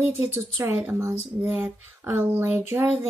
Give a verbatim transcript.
to trade amounts that are larger